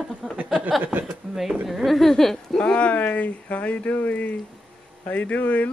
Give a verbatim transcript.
Major. Hi, how you doing? How you doing?